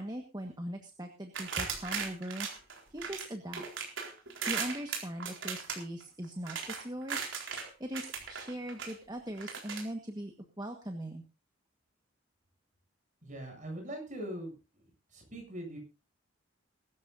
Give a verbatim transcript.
When unexpected people come over, you just adapt. You understand that your space is not just yours, it is shared with others and meant to be welcoming. Yeah, I would like to speak with you